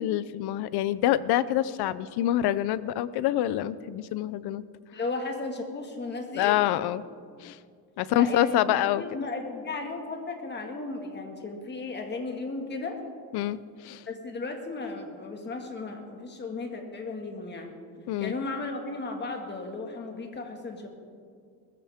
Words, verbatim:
ال- في المهر... يعني ده ده كده الشعبي، في مهرجانات بقى وكده ولا ما بتحبيش المهرجانات؟ اللي هو حسن شاكوش والناس اه دي. اه، عصام لا يعني صاصة بقى في وكده. كان في عليهم فترة، كان عليهم يعني كان في ايه اغاني ليهم كده. مم. بس دلوقتي ما ما بسمعش، ما ما فيش اغنية تقريبا ليهم يعني. مم. يعني هم عملوا اغاني مع بعض اللي هو حمو بيكا وحسن شاكوش.